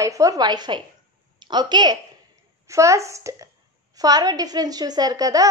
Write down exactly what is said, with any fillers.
for Wi-Fi. Okay, first forward difference చూసారు కదా.